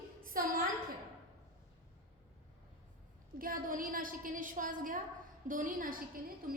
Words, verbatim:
समान ठेवा. घ्या दोन्ही नासिकेने श्वास घ्या. दोन्ही नासिकेने तुम्ही